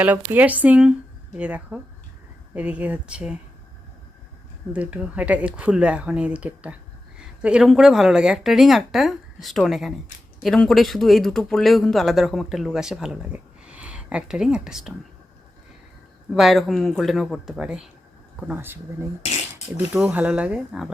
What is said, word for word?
Hello piercing, এই যে দেখো এদিকে হচ্ছে দুটো, এটা খুললো এখন এদিকেরটা। তো এরকম করে ভালো লাগে, একটা রিং একটা স্টোন এখানে, এরকম করে শুধু এই দুটো পরলেও কিন্তু আলাদা রকম একটা লুক আসে, ভালো লাগে। একটা রিং একটা স্টোন, বা এরকম গোল্ডেনও পরতে পারে, কোনো অসুবিধা নেই, এই দুটোও ভালো লাগে। আবার